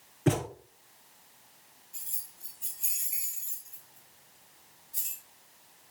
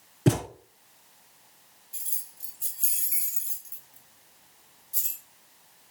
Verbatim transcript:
(no speech)